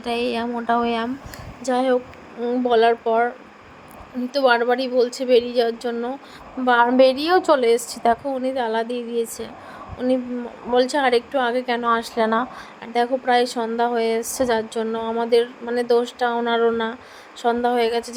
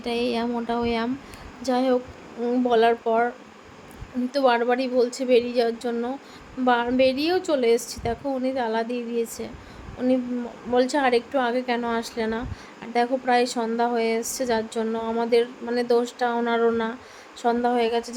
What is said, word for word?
এটাই এম ওটাও এম, যাই হোক বলার পর তো বারবারই বলছে বেরিয়ে যাওয়ার জন্য, বা বেরিয়েও চলে এসেছি। দেখো উনি তালা দিয়ে দিয়েছে, উনি বলছে আর একটু আগে কেন আসলে না। আর দেখো প্রায় সন্ধ্যা হয়ে এসছে, যার জন্য আমাদের মানে দোষটা ওনারও না, সন্ধ্যা হয়ে গেছে।